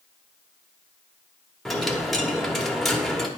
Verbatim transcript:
(no speech)